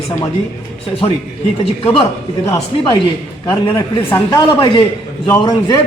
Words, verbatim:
समाधी सॉरी ही त्याची कबर तिथे असली पाहिजे, कारण यांना पुढे सांगता आलं पाहिजे जो औरंगजेब